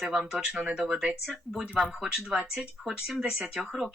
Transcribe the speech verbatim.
вам точно не доведеться, будь вам хоч двадцять, хоч сімдесят років.